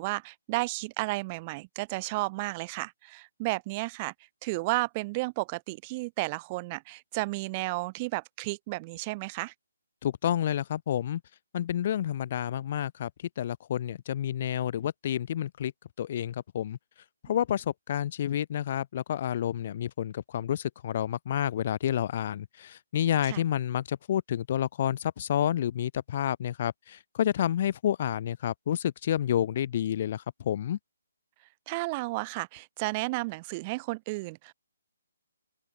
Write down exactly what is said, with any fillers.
ว่าได้คิดอะไรใหม่ๆก็จะชอบมากเลยค่ะแบบเนี้ยค่ะถือว่าเป็นเรื่องปกติที่แต่ละคนน่ะจะมีแนวที่แบบคลิกแบบนี้ใช่ไหมคะถูกต้องเลยล่ะครับผมมันเป็นเรื่องธรรมดามากๆครับที่แต่ละคนเนี่ยจะมีแนวหรือว่าธีมที่มันคลิกกับตัวเองครับผมเพราะว่าประสบการณ์ชีวิตนะครับแล้วก็อารมณ์เนี่ยมีผลกับความรู้สึกของเรามากๆเวลาที่เราอ่านนิยายที่มัค่ะนมักจะพูดถึงตัวละครซับซ้อนหรือมีตรภาพเนี่ยครับก็จะทำให้ผู้อ่านเนี่ยครับรู้สึกเชื่อมโยงได้ดีเลยล่ะครับผม ถ้าเราอะค่ะจะแนะนำหนังสือให้คนอื่น